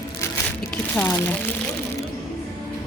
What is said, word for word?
iki tane.